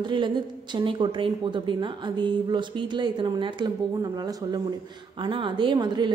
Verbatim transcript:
மதுரையிலேருந்து சென்னைக்கு ஒரு ட்ரெயின் போகுது அப்படின்னா அது இவ்வளோ ஸ்பீடில் இத்தனை மணி நேரத்தில் போகும் நம்மளால் சொல்ல முடியும். ஆனால் அதே மதுரையில்